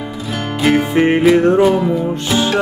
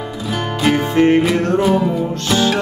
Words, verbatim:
que feliz δρόμους